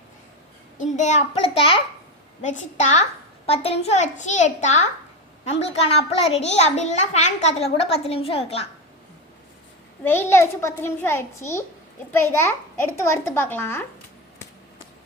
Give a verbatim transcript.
இந்த அப்பளத்தை வச்சுட்டா பத்து நிமிஷம் வச்சு எடுத்தா நம்மளுக்கான அப்பளம் ரெடி. அப்படி இல்லைன்னா ஃபேன் காற்றுல கூட பத்து நிமிஷம் வைக்கலாம். வெயிலில் வச்சு பத்து நிமிஷம் ஆயிடுச்சு. இப்போ இதை எடுத்து வறுத்து பார்க்கலாம்.